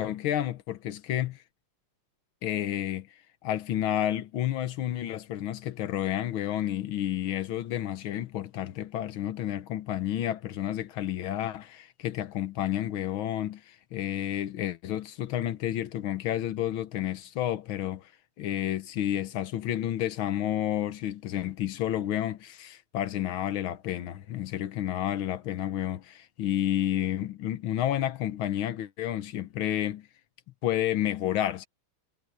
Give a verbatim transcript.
que amo, porque es que eh, al final uno es uno y las personas que te rodean, weón, y, y eso es demasiado importante para uno tener compañía, personas de calidad que te acompañan, weón. Eh, eso es totalmente cierto, con que a veces vos lo tenés todo, pero eh, si estás sufriendo un desamor, si te sentís solo, weón, parce, nada vale la pena, en serio que nada vale la pena, weón. Y una buena compañía, weón, siempre puede mejorar.